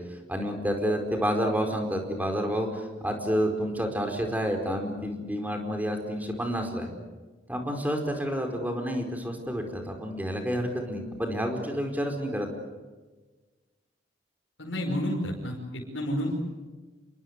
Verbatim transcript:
आणि मग त्यातल्या त्यात ते बाजारभाव सांगतात, की बाजारभाव आज अ, तुमचा चारशेचा आहे, तर आम्ही ती डी-मार्टमध्ये आज तीनशे पन्नासला आहे. तर आपण सहज त्याच्याकडे जातो, की बाबा नाही इथे स्वस्त भेटतात. आपण घ्यायला काही हरकत नाही. आपण ह्या गोष्टीचा विचारच नाही करत. नाही म्हणून तर ना, इथनं म्हणून